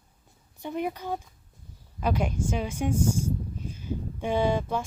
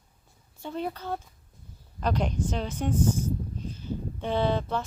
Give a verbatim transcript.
Is that what you're called? Okay, so since the blossom